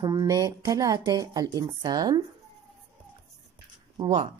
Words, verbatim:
هم ثلاثة: الإنسان و